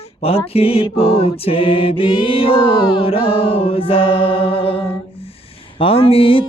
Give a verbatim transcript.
পাখি পৌঁছে দিও রওজা। আমি